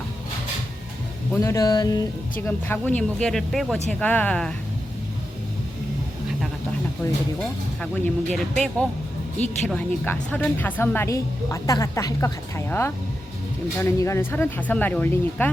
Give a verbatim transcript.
오늘은 지금 바구니 무게를 빼고 제가 하다가 또 하나 보여드리고 바구니 무게를 빼고 이 킬로그램 하니까 서른다섯 마리 왔다 갔다 할 것 같아요. 지금 저는 이거는 서른다섯 마리 올리니까